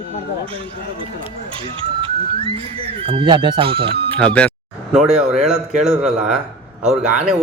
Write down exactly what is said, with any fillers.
ನಮ್ಗೆ ಅಭ್ಯಾಸ ಆಗುತ್ತೆ. ಅಭ್ಯಾಸ ನೋಡಿ ಅವ್ರು ಹೇಳೋದು ಕೇಳಿದ್ರಲ್ಲ, ಅವ್ರಿಗೆ ಆನೆ